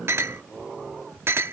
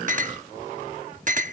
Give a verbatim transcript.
(no speech)